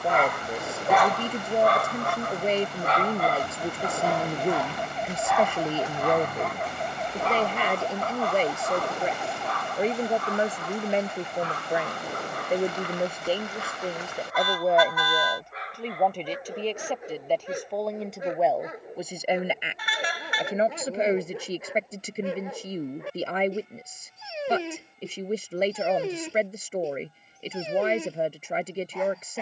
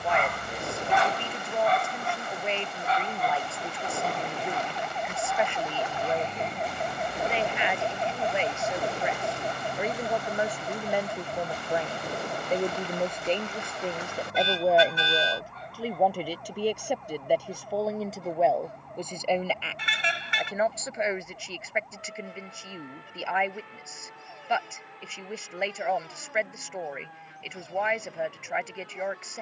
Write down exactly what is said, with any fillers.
quietness would be to draw attention away from the green lights which were seen in the room, and especially in Wellesley. If they had in any way so progressed, or even got the most rudimentary form of ground, they would be the most dangerous things that ever were in the world, till he wanted it to be accepted that his falling into the well was his own act. I cannot suppose that she expected to convince you, the eye-witness, but if she wished later on to spread the story, it was wise of her to try to get your acceptance.